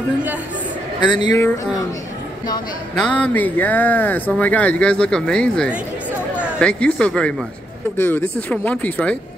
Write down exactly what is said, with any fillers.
Yes. And then you're um, Nami. Nami, yes. Oh my God, you guys look amazing. Thank you so much. Thank you so very much. Dude, this is from One Piece, right?